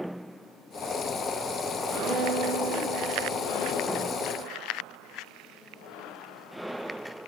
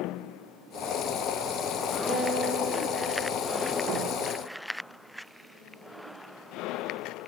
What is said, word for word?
(no speech)